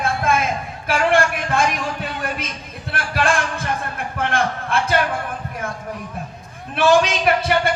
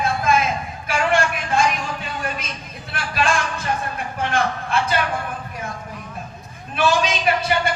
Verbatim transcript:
आता है। करुणा के धारी होते हुए भी इतना कड़ा अनुशासन रख पाना आचार्य भगवंत के हाथ में ही था। नौवीं कक्षा तक